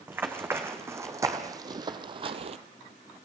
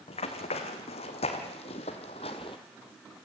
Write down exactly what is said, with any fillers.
(no speech)